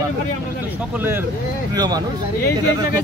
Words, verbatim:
সকলের প্রিয় মানুষ।